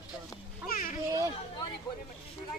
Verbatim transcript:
Hadi.